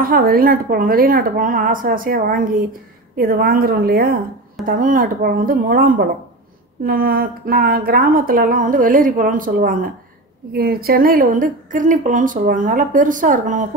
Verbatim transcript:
ஆஹா வெளிநாட்டு பழம் வெளிநாட்டு பழம்னு ஆசை ஆசையாக வாங்கி இது வாங்குகிறோம் இல்லையா. தமிழ்நாட்டு பழம் வந்து முலாம்பழம். நம்ம நான் கிராமத்துலலாம் வந்து வெள்ளரி பழம்னு சொல்லுவாங்க. சென்னையில் வந்து கிர்னி பழம்னு சொல்லுவாங்க. நல்லா பெருசாக இருக்கும். நம்ம